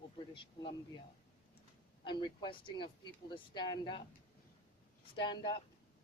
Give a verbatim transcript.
British Columbia. I'm requesting of people to stand up. Stand up